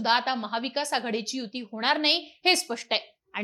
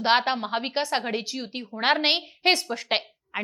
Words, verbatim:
आता महाविकास आघाडीची युती होणार नाही हे स्पष्ट आहे।